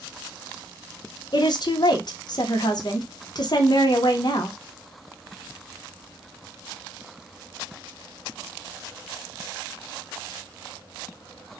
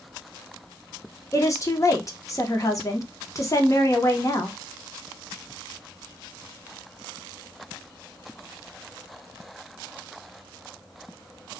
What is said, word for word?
"It is too late," said her husband, "to send Mary away now."